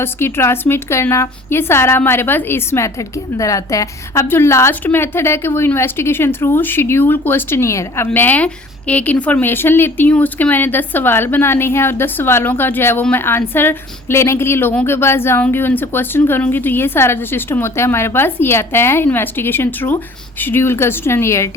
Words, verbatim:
उसकी ट्रांसमिट करना, ये सारा हमारे पास इस मेथड के अंदर आता है। अब जो लास्ट मेथड है कि वो इन्वेस्टिगेशन थ्रू शेड्यूल क्वेश्चनियर। अब मैं एक इन्फॉर्मेशन लेती हूँ, उसके मैंने दस सवाल बनाने हैं और दस सवालों का जो है वो मैं आंसर लेने के लिए लोगों के पास जाऊँगी, उनसे क्वेश्चन करूँगी। तो ये सारा जो सिस्टम होता है हमारे पास, ये आता है इन्वेस्टिगेशन थ्रू शेड्यूल क्वेश्चनियर।